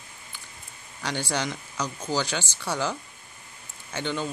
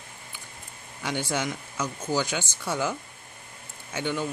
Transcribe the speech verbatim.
and it's an a gorgeous color. I don't know